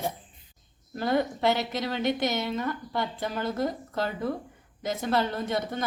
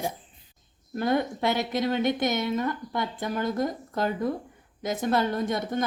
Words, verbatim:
നമ്മൾ പരക്കിന് വേണ്ടി തേങ്ങ, പച്ചമുളക്, കടു, ലേശം വെള്ളവും ചേർത്ത്